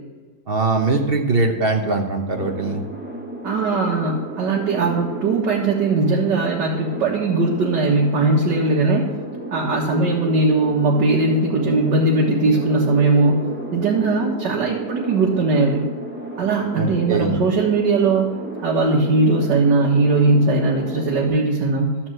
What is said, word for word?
ఆ! Military grade ప్యాంట్లంటుంటారు వాటిల్ని. ఆ! అలాంటి ఆ టూ పాయింట్స్ అయితే నిజంగా నాకిప్పటికి గుర్తున్నాయి. అవి పాయింట్స్ లేవులే గానీ, ఆ ఆ సమయము నేను మా పేరెంట్స్‌ని కొంచెం ఇబ్బంది పెట్టి తీసుకున్న సమయము, నిజంగా చాలా ఇప్పటికి గుర్తున్నాయవి. అలా అంటే ఓకే. మనం సోషల్ మీడియాలో ఆహ్, వాళ్ళు హీరోస్ అయినా, హీరోయిన్స్ అయినా, నెక్స్ట్ సెలబ్రిటీస్ అయినా